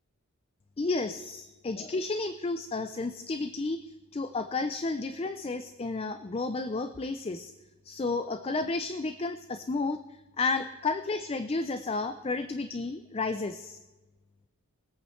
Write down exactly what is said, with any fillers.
Yes, education improves our sensitivity to a cultural differences in uh, global workplaces. So a collaboration becomes a smooth and conflicts reduces our productivity rises.